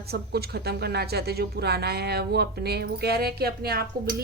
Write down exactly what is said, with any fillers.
सब कुछ ख़त्म करना चाहते, जो पुराना है वो अपने वो कह रहे हैं कि अपने आप को बिलीव